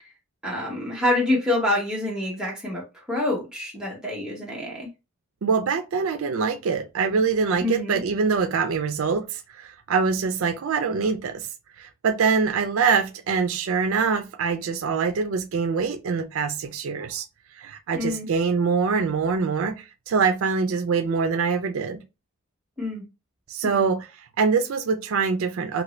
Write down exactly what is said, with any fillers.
Um, how did you feel about using the exact same approach that they use in A A? Well, back then I didn't like it. I really didn't like it, but Mhm. even though it got me results, I was just like, "Oh, I don't need this." But then I left, and sure enough, I just all I did was gain weight in the past six years. I just Mm, gained more and more and more till I finally just weighed more than I ever did. mm, mm. So, and this was with trying different